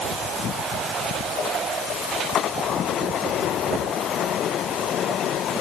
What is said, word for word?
(no speech)